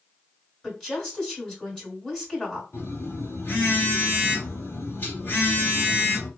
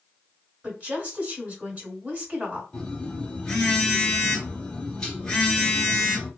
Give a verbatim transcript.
But just as she was going to whisk it off,